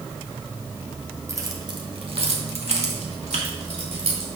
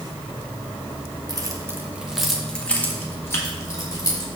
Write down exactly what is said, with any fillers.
(no speech)